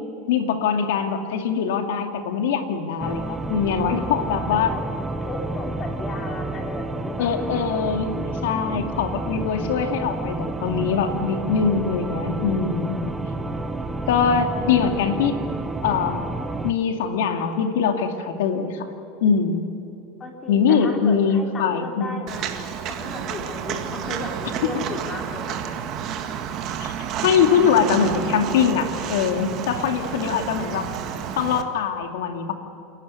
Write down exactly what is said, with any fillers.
มีอุปกรณ์ในการแบบใช้ชีวิตอยู่รอดได้แต่ก็ไม่ได้อยากอยู่นานอะไรเงี้ยมีอะไรที่บอกแบบว่าส่งสัญญาณอะไรแบบนี้เออเออใช่ขอแบบมีตัวช่วยให้ออกไปจากตรงนี้แบบนิดนึงเลยก็ดีเหมือนกันที่เอ่อมีสองอย่างเนาะที่ที่เราคล้ายๆกันเลยค่ะอืมมีนี่มีไฟได้ถ้าอยู่ที่อยู่อาจจะเหมือนแคมปิ้งอ่ะเออแต่พออยู่คนเดียวอาจจะเหมือนแบบต้องรอดตายประมาณนี้ป่ะ